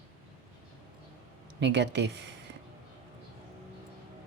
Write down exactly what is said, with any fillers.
negatif.